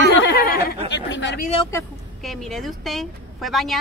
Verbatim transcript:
El primer video que, que miré de usted fue bañando.